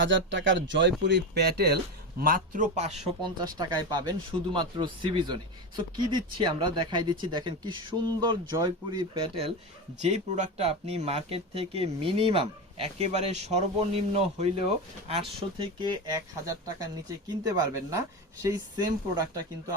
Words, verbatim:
হাজার টাকার জয়পুরি প্যাটেল মাত্র পাঁচশো পঞ্চাশ টাকায় পাবেন শুধুমাত্র সিবি জোনে। সো কি দিচ্ছি আমরা দেখাই দিচ্ছি, দেখেন কি সুন্দর জয়পুরি প্যাটেল, যেই প্রোডাক্টটা আপনি মার্কেট থেকে মিনিমাম একেবারে সর্বনিম্ন হইলেও আটশো থেকে এক হাজার টাকার নিচে কিনতে পারবেন না, সেই সেম প্রোডাক্টটা কিন্তু